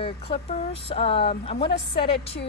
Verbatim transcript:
clippers. Um, I'm going to set it to